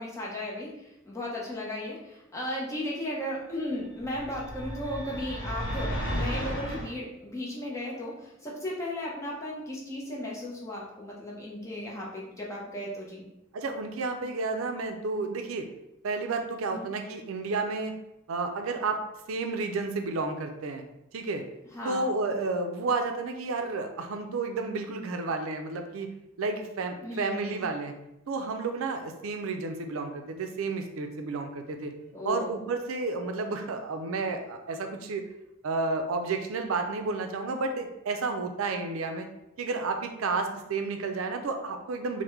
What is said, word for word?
भी साझा है अभी, बहुत अच्छा लगा ये। अ, जी देखिए अगर मैं बात करूँ तो कभी आप नए लोगों के भीड़ बीच में गए तो सबसे पहले अपनापन किस चीज़ से महसूस हुआ आपको मतलब इनके यहाँ पे जब आप गए तो? जी। अच्छा, उनके यहाँ पे गया था मैं तो देखिए, पहली बात तो क्या होता है ना कि इंडिया में अ, अगर आप सेम रीजन से बिलॉन्ग करते हैं, ठीक है? तो हाँ। अ अ, वो आ जाता है ना कि यार हम तो एकदम बिल्कुल घर वाले हैं मतलब कि लाइक फैम फैमिली हुँ। वाले हैं। तो हम लोग ना सेम रीजन से बिलॉन्ग करते थे, सेम स्टेट से बिलॉन्ग करते थे और ओह! ऊपर से मतलब अ, मैं ऐसा कुछ अ, ऑब्जेक्शनल बात नहीं बोलना चाहूँगा बट ऐसा होता है इंडिया में कि अगर आपकी कास्ट सेम निकल जाए ना तो आप तो एकदम